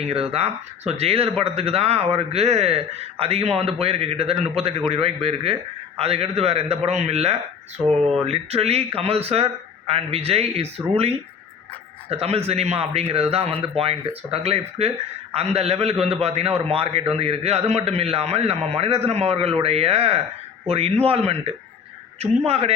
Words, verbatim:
அப்படிங்கிறது தான். So Jailer படத்துக்கு தான் அவருக்கு அதிகமாக வந்து போயிருக்கு, கிட்டத்தட்ட முப்பத்தெட்டு கோடி ரூபாய்க்கு போயிருக்கு. அதுக்கடுத்து வேறு எந்த படமும் இல்லை. So literally Kamal sir and Vijay is ruling the Tamil cinema அப்படிங்கிறது தான் வந்து பாயிண்ட்டு. ஸோ தக் லைஃப்க்கு அந்த லெவலுக்கு வந்து பார்த்திங்கன்னா ஒரு மார்க்கெட் வந்து இருக்குது. அது மட்டும் இல்லாமல் நம்ம மணிரத்னம் அவர்களுடைய ஒரு இன்வால்மெண்ட்டு சும்மா கிடையாது.